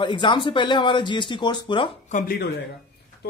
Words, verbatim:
और एग्जाम से पहले हमारा जीएसटी कोर्स पूरा कंप्लीट हो जाएगा।